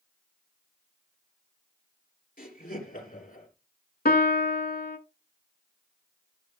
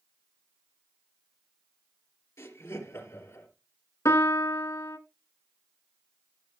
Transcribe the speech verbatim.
(no speech)